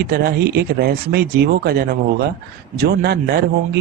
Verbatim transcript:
की तरह ही एक रहस्यमय जीवों का जन्म होगा जो ना नर होंगी